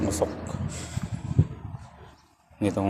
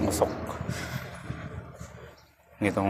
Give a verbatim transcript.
masuk. Gitu.